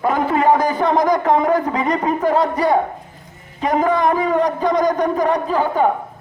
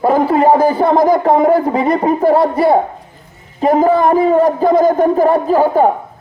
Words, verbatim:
परंतु या देशामध्ये काँग्रेस बीजेपीचं राज्य केंद्र आणि राज्यामध्ये त्यांचं राज्य होतं.